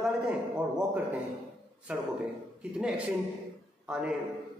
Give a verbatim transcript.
लगा लेते हैं और वॉक करते हैं सड़कों पे, कितने एक्सीडेंट आने